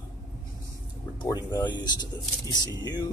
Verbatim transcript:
reporting values to the E C U.